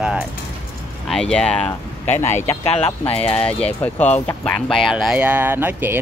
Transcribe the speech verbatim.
Rồi. À, dạ. Cái này chắc cá lóc này về phơi khô chắc bạn bè lại nói chuyện.